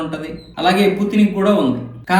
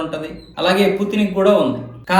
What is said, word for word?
ఉంటుంది, అలాగే పుతినికి కూడా ఉంది.